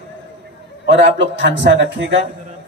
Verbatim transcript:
और आप लोग थानसा रखिएगा।